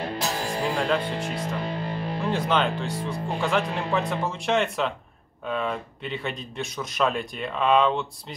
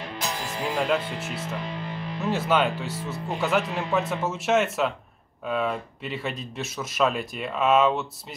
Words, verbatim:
С ми нуля все чисто. Ну не знаю, то есть указательным пальцем получается э, переходить без шуршалити, а вот с